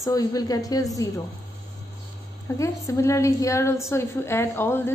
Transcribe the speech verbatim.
So you will get here zero. Okay, similarly here also if you add all this